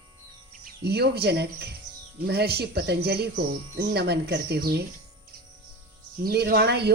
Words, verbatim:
योग जनक महर्षि पतंजलि को नमन करते हुए निर्वाणा योग